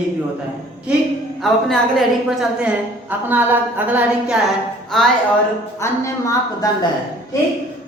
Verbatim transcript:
भी होता है। ठीक, अब अपने अगले हेडिंग पर चलते हैं। अपना अगला हेडिंग क्या है? आय और अन्य मापदंड है। ठीक,